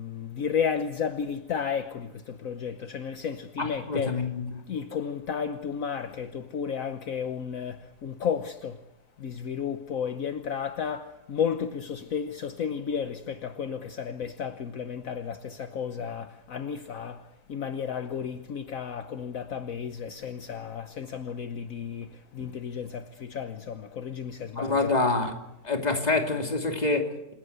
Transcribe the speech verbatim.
di realizzabilità, ecco, di questo progetto, cioè nel senso ti mette con un time to market oppure anche un, un costo di sviluppo e di entrata molto più sostenibile rispetto a quello che sarebbe stato implementare la stessa cosa anni fa in maniera algoritmica con un database senza, senza modelli di, di intelligenza artificiale, insomma, correggimi se sbaglio. Guarda, è perfetto, nel senso che